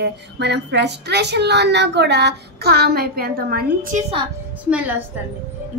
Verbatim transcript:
మనం ఫ్రస్ట్రేషన్లో ఉన్నా కూడా కామ్ అయిపోయేంత మంచి స్మెల్ వస్తుంది.